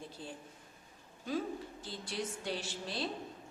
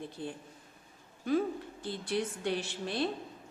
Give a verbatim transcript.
देखिए कि जिस देश में